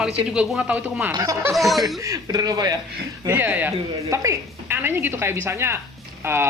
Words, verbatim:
Alisnya juga gue nggak tahu itu kemana. Bener nggak Pak ya? Iya ya. Tapi anehnya gitu kayak misalnya uh,